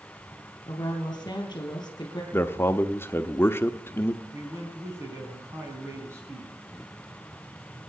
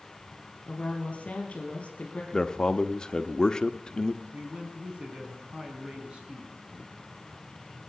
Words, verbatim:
Around Los Angeles, the great their fathers had worshipped in the... We went through to the high rate of speed.